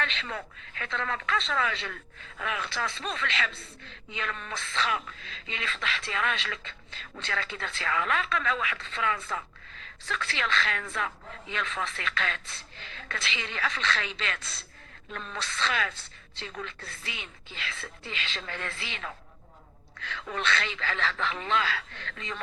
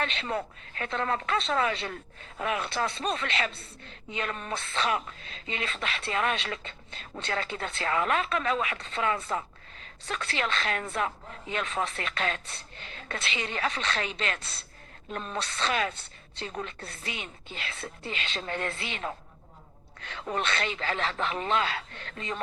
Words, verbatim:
لحمو، حيت راه ما بقاش راجل، راه اغتصبوه في الحبس. يا المسخه يا اللي فضحتي راجلك وانت راكي درتي علاقه مع واحد في فرنسا. سكتي يا الخانزه يا الفاسقات، كتحيري عا في الخايبات المسخات. تيقول لك الزين كيحشم على زينه والخايب على هداه الله. اليوم